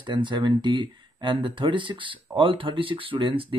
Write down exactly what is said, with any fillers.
and seventy, and the thirty-six all thirty-six students, they